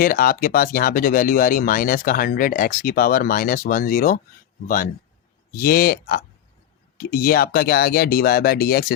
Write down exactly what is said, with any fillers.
फिर आपके पास यहाँ पे जो वैल्यू आ रही है माइनस का हंड्रेड एक्स की power minus one zero one, ये ये आपका क्या आ गया D Y by D x